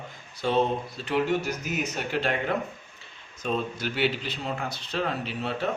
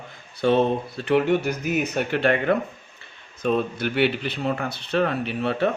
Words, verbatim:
So, as I told you, this is the circuit diagram. So, there will be a depletion mode transistor and inverter.